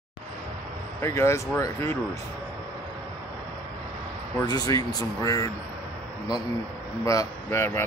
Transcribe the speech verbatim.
Hey guys, we're at Hooters. We're just eating some food. Nothing about bad about